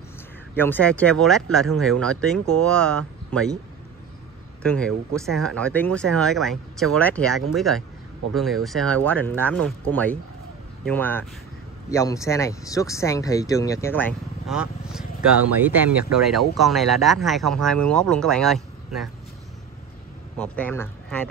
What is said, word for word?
Dòng xe Chevrolet là thương hiệu nổi tiếng của Mỹ, thương hiệu của xe nổi tiếng của xe hơi các bạn. Chevrolet thì ai cũng biết rồi, một thương hiệu xe hơi quá đình đám luôn của Mỹ. Nhưng mà dòng xe này xuất sang thị trường Nhật nha các bạn. Đó, cờ Mỹ, tem Nhật đồ đầy đủ. Con này là Dash hai không hai mốt luôn các bạn ơi. Nè, một tem nè, hai tem.